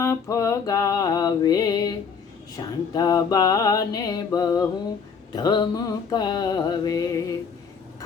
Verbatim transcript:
ફગાવે શાંતાબાને બહુ ધમકાવે.